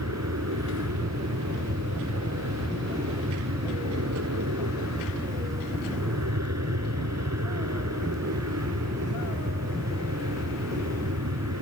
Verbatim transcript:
(no speech)